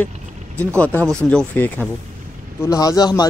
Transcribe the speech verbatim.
जिनको आता है वो समझाओ फेक है वो। तो लिहाजा हमारी